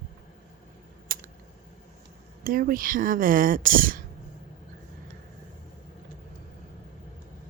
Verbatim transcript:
there we have it.